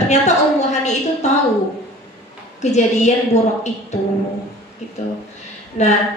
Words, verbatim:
Ternyata Ummu Hani itu tahu kejadian Buraq itu, gitu. Nah,